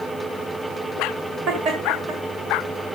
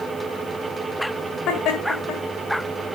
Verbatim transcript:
(no speech)